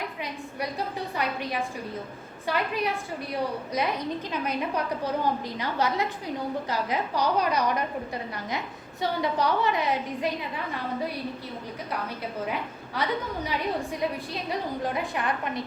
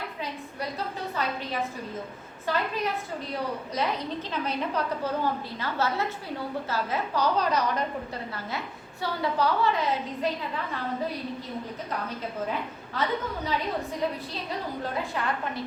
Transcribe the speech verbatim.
Hi friends, welcome to Sai Priya Studio. Sai Priya Studio la இன்னைக்கு நம்ம என்ன பார்க்க போறோம் அப்படினா வரலட்சுமி நோம்புக்காக பாவாடை ஆர்டர் கொடுத்திருந்தாங்க. சோ அந்த பாவாடை டிசைனை தான் நான் வந்து இன்னைக்கு உங்களுக்கு காமிக்க போறேன். அதுக்கு முன்னாடி ஒரு சில விஷயங்கள் உங்களோட ஷேர் பண்ணி